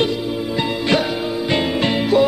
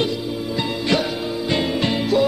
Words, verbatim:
(no speech)